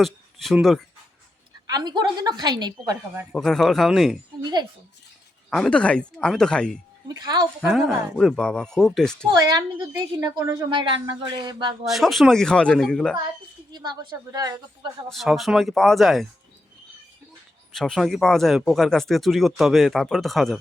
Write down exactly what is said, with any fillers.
সুন্দর। আমি কোনোদিনও খাই নাই পোকার খাবার। পোকার খাবার খাওনি? তুমি খাইছো? আমি তো খাই, আমি তো খাই। তুমি খাও পোকার খাবার? ওরে বাবা খুব টেস্টি। ওই আমি তো দেখি না কোনো সময় রান্না করে বা ঘরে। সব সময় কি খাওয়া যায় নাকি এগুলা? সব সময় কি পাওয়া যায়? সব সময় কি পাওয়া যায়? পোকার কাছ থেকে চুরি করতে হবে তারপরে তো খাওয়া যাবে।